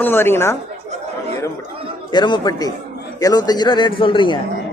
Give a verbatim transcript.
வரீங்கண்ணா? எறும்பப்பட்டி. எழுபத்தஞ்சு ரூபா ரேட் சொல்றீங்க.